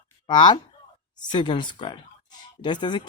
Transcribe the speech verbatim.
Per second square. এটা আসতেছে